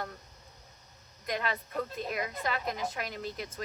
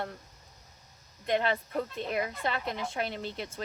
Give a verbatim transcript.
um, that has poked the air sac and is trying to make its way